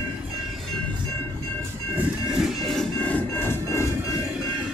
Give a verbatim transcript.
(no speech)